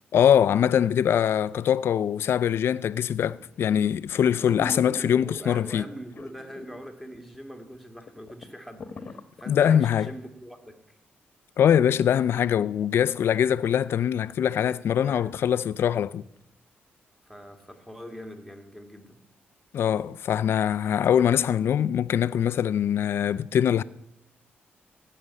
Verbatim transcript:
اه عامة بتبقى كطاقة وساعة بيولوجية، انت الجسم بيبقى يعني فل الفل، احسن وقت في اليوم ممكن تتمرن وأه- واهم فيه. من كل ده هرجع اقول لك تاني، الجيم ما بيكونش لوحدك، ما بيكونش في حد، فانت ده اهم عايش حاجة. الجيم كله لوحدك. اه يا باشا ده اهم حاجة، والجهاز كل الأجهزة كلها التمارين اللي هكتب لك عليها تتمرنها وتخلص وتروح على طول. ف- فالحوار جامد جامد جامد جدا. اه فاحنا اول ما نصحى من النوم ممكن ناكل مثلا آه، بيضتين ولا حاجة.